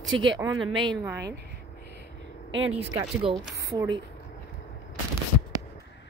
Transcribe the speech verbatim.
to get on the main line, and he's got to go forty.